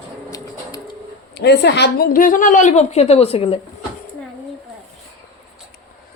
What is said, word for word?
এসে হাত মুখ ধুয়েছো না ললিপপ খেতে বসে গেলে?